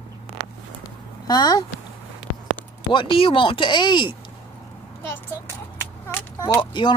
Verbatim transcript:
Huh? What do you want to eat? What, you want